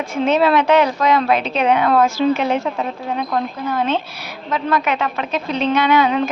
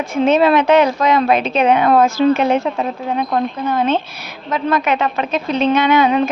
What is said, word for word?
వచ్చింది. మేమైతే వెళ్ళిపోయాం బయటికి, ఏదైనా వాష్రూమ్కి వెళ్ళేసి ఆ తర్వాత ఏదైనా కొనుక్కుందామని. బట్ మాకైతే అప్పటికే ఫీలింగ్గానే ఉంది.